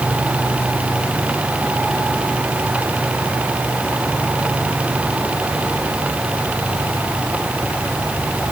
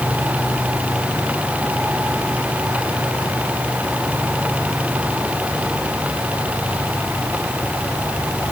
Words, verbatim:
(no speech)